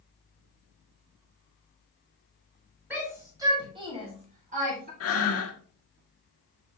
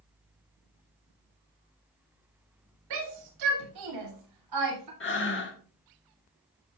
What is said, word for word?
mister Penis, I